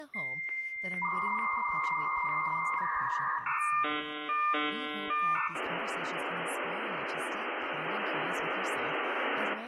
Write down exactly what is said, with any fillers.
a home that unwittingly perpetuate paradigms of oppression outside of it. We hope that these conversations can inspire you to stay kind and curious with yourself, as well